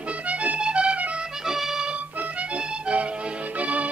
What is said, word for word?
(no speech)